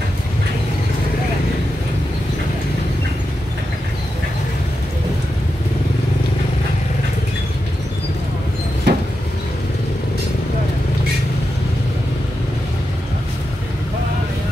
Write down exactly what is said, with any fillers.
(no speech)